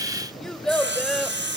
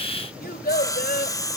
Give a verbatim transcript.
You go, girl.